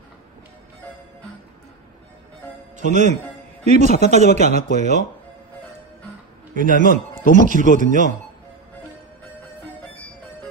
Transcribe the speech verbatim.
저는 일 부 사 탄까지밖에 안 할 거예요. 왜냐하면 너무 길거든요.